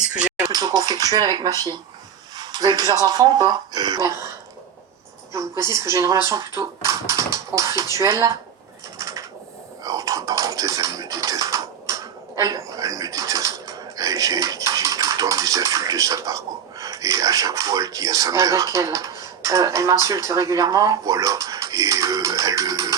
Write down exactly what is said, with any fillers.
ce que j'ai plutôt conflictuel avec ma fille. Vous avez plusieurs enfants ou pas? euh... Mère. Je vous précise que j'ai une relation plutôt conflictuelle. Entre parenthèses, elle me déteste. Elle, elle me déteste. J'ai tout le temps des insultes de sa part, quoi. Et à chaque fois, elle dit à sa mère... Avec elle. Euh, elle m'insulte régulièrement. Voilà. Et euh, elle...